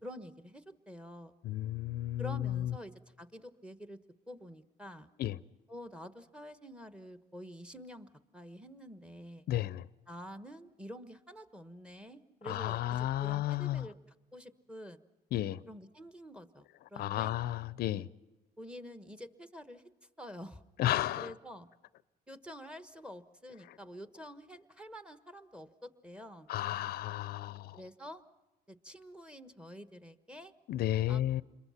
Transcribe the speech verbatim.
그런 얘기를 해 줬대요. 음. 그러면서 이제 자기도 그 얘기를 듣고 보니까 예. "어 나도 사회생활을 거의 이십 년 가까이 했는데 네네. 나는 이런 게 하나도 없네." 그래서 옆에서 그런 피드백을 아. 받고 싶은 예. 그런 게 생긴 거죠. 그런데 아 네. 본인은 이제 퇴사를 했어요. 그래서 요청을 할 수가 없으니까 뭐 요청해 할 만한 사람도 없었대요. 아. 그래서 이제 친구인 저희들에게 아 네.